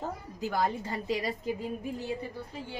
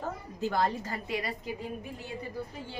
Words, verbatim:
तो दिवाली धनतेरस के दिन भी लिए थे दोस्तों ये